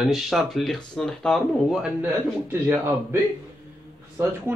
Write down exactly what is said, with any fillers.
يعني الشرط اللي خصنا نحترمه هو ان هذه المتجهه ا بي خصها تكون